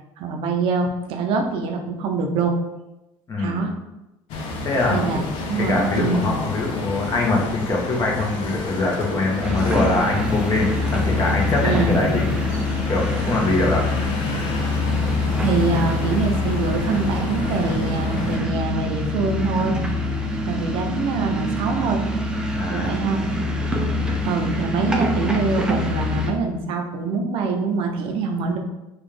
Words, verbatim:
hoặc là vay, ơ, trả góp gì vậy là cũng không được luôn. Đó. Ừm. Thế Nên là là kể ừm. cả cái lúc mà họ ví dụ anh mà khi, kiểu, cứ vay xong ví dụ giả sử của em em nói đùa là anh buông lên, mà kể cả anh chấp nhận cái đấy thì, kiểu, không làm gì được à? Thì, ờ, chỉ nên xin gửi văn bản về, à, về nhà, về địa phương thôi, tại vì đánh, ơ, nợ xấu thôi, được À. vậy thôi. Ừ, rồi mấy, a, kiểu như, một lần là mấy lần sau cũng muốn vay, muốn mở thẻ thì hông mở được.